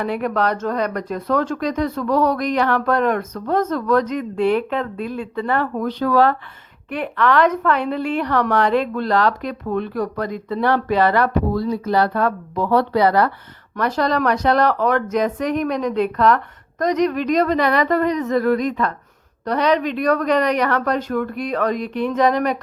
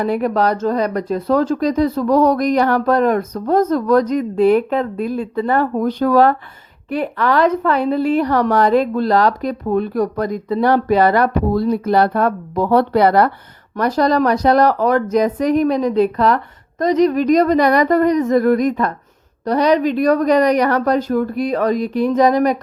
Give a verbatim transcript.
आने के बाद जो है बच्चे सो चुके थे, सुबह हो गई यहाँ पर। और सुबह सुबह जी देखकर दिल इतना खुश हुआ कि आज फाइनली हमारे गुलाब के फूल के ऊपर इतना प्यारा फूल निकला था, बहुत प्यारा माशाल्लाह माशाल्लाह। और जैसे ही मैंने देखा तो जी वीडियो बनाना तो फिर ज़रूरी था, तो खैर वीडियो वगैरह यहाँ पर शूट की। और यकीन जाने मैं